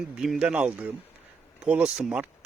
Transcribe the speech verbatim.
BİM'den aldığım Polo Smart